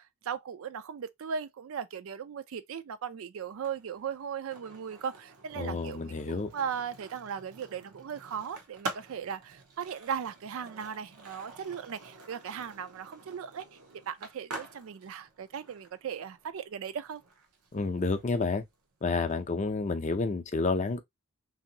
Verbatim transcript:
rau củ ấy nó không được tươi, cũng như là, kiểu, nhiều lúc mua thịt ấy, nó còn bị, kiểu, hơi, kiểu, hôi hôi, hơi mùi mùi cơ. Thế nên là, Ồ, kiểu, mình mình cũng, hiểu. ơ, thấy rằng là cái việc đấy nó cũng hơi khó để mà có thể là phát hiện ra là cái hàng nào này nó chất lượng này, với cả cái hàng nào mà nó không chất lượng ấy. Thì bạn có thể giúp cho mình là cái cách để mình có thể, à, phát hiện cái đấy được không? Ừm, được nha bạn. Và bạn cũng mình hiểu cái sự lo lắng